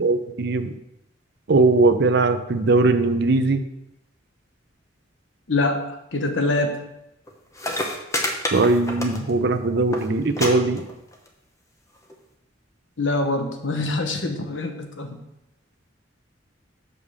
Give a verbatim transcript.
طيب هو بيلعب في الدوري الإنجليزي؟ لا، كده تلاتة. طيب هو بيلعب في الدوري الإيطالي؟ لا برضه ما يلعبش في الدوري الإيطالي.